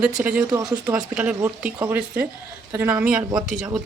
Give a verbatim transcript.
ওদের ছেলে যেহেতু অসুস্থ হসপিটালে ভর্তি খবর এসছে, তার জন্য আমি আর বদ্দি যাবো।